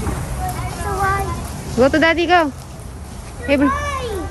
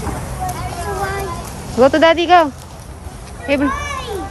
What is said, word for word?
Go to daddy, go. Hey,